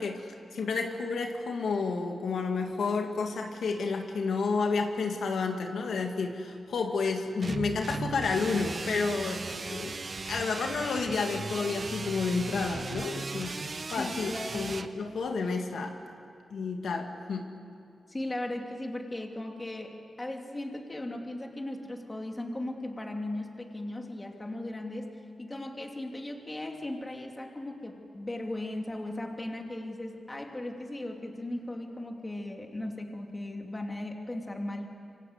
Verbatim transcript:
que siempre descubres como, como a lo mejor cosas que, en las que no habías pensado antes, ¿no? De decir, jo, pues me encanta jugar al uno, pero a lo mejor no lo diría de todo y así como de entrada, ¿no? Fácil, los juegos de mesa y tal. Sí, la verdad que sí, porque como que a veces siento que uno piensa que nuestros hobbies son como que para niños pequeños y ya estamos grandes y como que siento yo que siempre hay esa como que vergüenza o esa pena que dices, ay, pero es que si digo que este es mi hobby, como que, no sé, como que van a pensar mal.